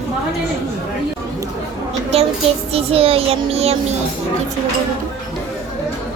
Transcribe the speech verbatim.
একদম টেস্টি ছিল, yummy yummy কি ছিল বলুন।